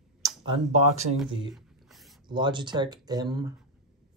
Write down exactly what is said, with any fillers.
unboxing the Logitech M